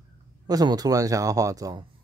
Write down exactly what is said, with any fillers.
为什么突然想要化妆？